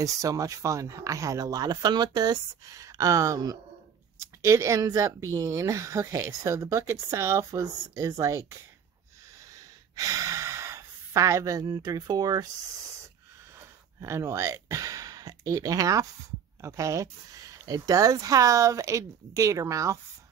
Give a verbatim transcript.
is so much fun. I had a lot of fun with this. Um, it ends up being, okay, so the book itself was, is like five and three fourths and what, eight and a half. Okay. It does have a gator mouth.